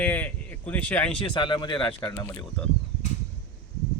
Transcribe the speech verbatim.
एकोणीसशे ऐंशी सालामध्ये राजकारणामध्ये होतात.